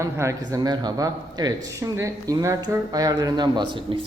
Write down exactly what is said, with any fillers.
Herkese merhaba. Evet, şimdi invertör ayarlarından bahsetmek istiyorum.